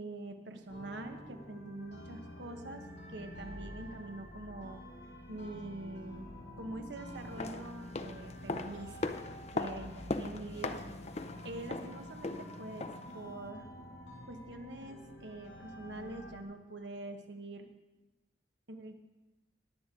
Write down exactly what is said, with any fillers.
eh, personal, que aprendí muchas cosas, que también encaminó como, mi, como ese desarrollo eh, feminista que en mi vida. Eh, lastimosamente, pues por cuestiones eh, personales ya no pude seguir en el